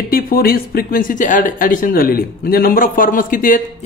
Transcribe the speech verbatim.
eighty four ही फ्रिक्वेन्सीची addition झालेली, म्हणजे number of formers किती आहेत